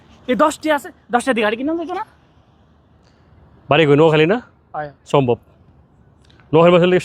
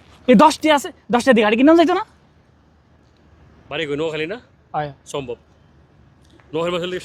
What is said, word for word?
এই দশটি আছে দশটা দিয়ে গাড়ি কিনা যাইতো না বাড়ি কই নোখালি না সম্ভব নোখালি